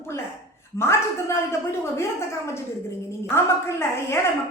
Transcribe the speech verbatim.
மாற்றுத்திறனாளிகிட்ட போயிட்டு உங்க வீரத்தை காமிச்சிட்டு இருக்கிறீங்க. நீங்க நாமக்கல்ல ஏழை மக்கள்